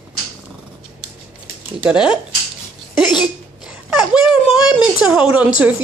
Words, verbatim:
You got it? Where am I meant to hold on to? If